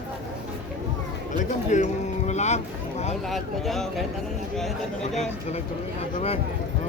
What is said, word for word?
Talagang yung lahat. Lahat mo dyan, kahit anong binigyan mo dyan. Tuloy-tuloy na,